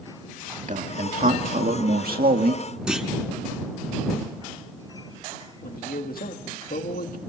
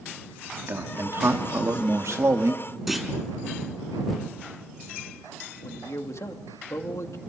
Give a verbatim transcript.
and punt a little more slowly. What the yield is that? twelve oh eight.